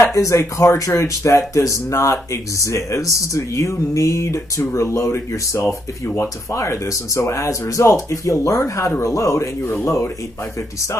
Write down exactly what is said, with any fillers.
That is a cartridge that does not exist. You need to reload it yourself if you want to fire this. And so as a result, if you learn how to reload and you reload eight by fifty style,